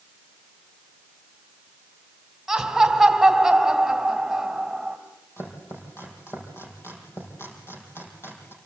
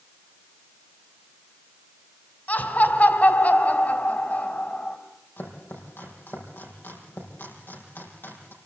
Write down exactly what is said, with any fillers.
(no speech)